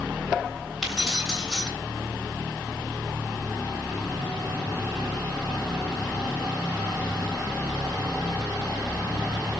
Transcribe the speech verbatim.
(no speech)